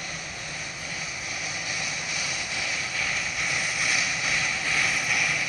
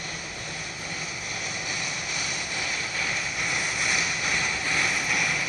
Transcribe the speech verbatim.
(no speech)